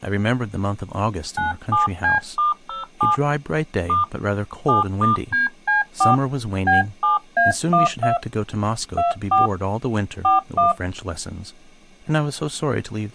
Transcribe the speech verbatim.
I remembered the month of August in our country house. A dry, bright day, but rather cold and windy. Summer was waning, and soon we should have to go to Moscow to be bored all the winter over French lessons, and I was so sorry to leave